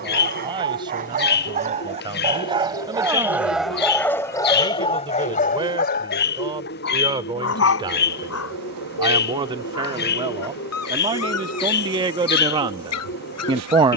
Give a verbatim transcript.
Well, hi, it's so nice to meet you, Townie. I'm excited. Native of the village, where please God we are going to dine today. I am more than fairly well off, and my name is Don Diego de Miranda. Informed